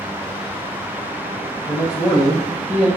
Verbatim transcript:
The next morning, he and